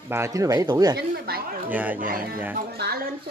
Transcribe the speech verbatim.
Bà chín mươi bảy tuổi rồi. chín mươi bảy tuổi. Dạ dạ dạ. Còn bà lên